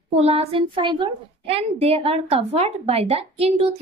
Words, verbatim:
collagen fiber, and they are covered by the endothelium.